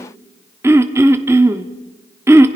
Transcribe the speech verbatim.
(no speech)